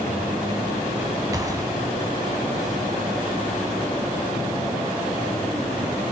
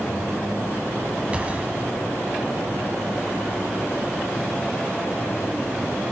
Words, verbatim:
(no speech)